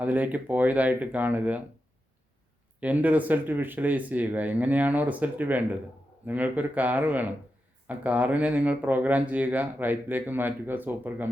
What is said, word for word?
അതിലേക്ക് പോയതായിട്ട് കാണുക. എൻ്റെ റിസൾട്ട് വിഷ്വലൈസ് ചെയ്യുക. എങ്ങനെയാണോ റിസൾട്ട് വേണ്ടത്, നിങ്ങൾക്കൊരു കാറ് വേണം, ആ കാറിനെ നിങ്ങൾ പ്രോഗ്രാം ചെയ്യുക, റൈറ്റിലേക്ക് മാറ്റുക, സൂപ്പർ കമ്പ്യൂട്ടർ